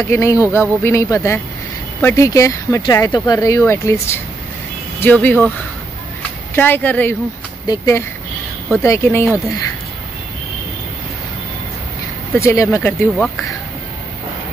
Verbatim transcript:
कि नहीं होगा वो भी नहीं पता है, पर ठीक है मैं ट्राई तो कर रही हूँ, एटलीस्ट जो भी हो ट्राई कर रही हूँ, देखते हैं होता है कि नहीं होता है। तो चलिए अब मैं करती हूँ वॉक।